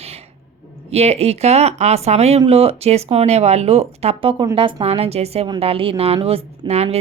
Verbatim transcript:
ఏ ఇక ఆ సమయంలో చేసుకునే వాళ్ళు తప్పకుండా స్నానం చేసే ఉండాలి. Non veg non veg